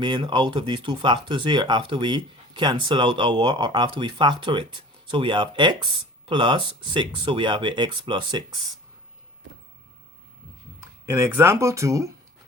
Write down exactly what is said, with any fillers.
mean out of these two factors here after we cancel out our, or after we factor it. So we have x plus six. So we have a x plus six. In example two,